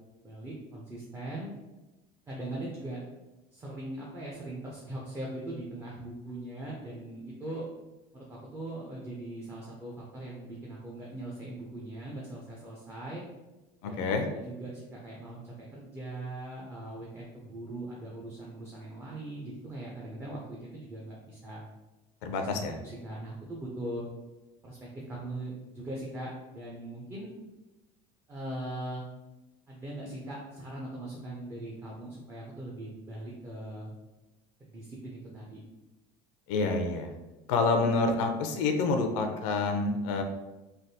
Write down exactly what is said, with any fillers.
balik konsisten, kadang-kadang juga sering, apa ya, sering terseok-seok gitu di tengah bukunya dan itu menurut aku tuh, eee, jadi salah satu faktor yang bikin aku nggak nyelesain bukunya, nggak selesai-selesai. Dan Oke. ada juga sih Kak, kayak malam capek kerja, eee, weekend keburu ada urusan-urusan yang lain, jadi tuh kayak kadang-kadang waktu itu juga nggak bisa Terbatas ya? fokus sih Kak. Nah aku tuh butuh perspektif kamu juga sih Kak, dan mungkin, eee, ada nggak sih Kak, saran atau masukan dari kamu supaya aku tuh lebih balik ke ke disiplin itu tadi? Iya iya. Kalau menurut aku sih itu merupakan, eee